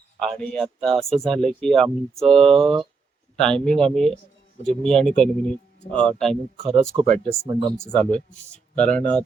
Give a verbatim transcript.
आणि आता असं झालं की आमचं टायमिंग आम्ही म्हणजे मी आणि तन्वीनी टायमिंग खरंच खूप ॲडजस्टमेंट आमचं चालू आहे. कारण